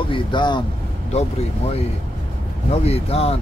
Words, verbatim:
Novi dan, dobri moji, novi dan